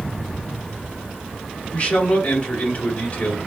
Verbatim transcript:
We shall not enter into a detailed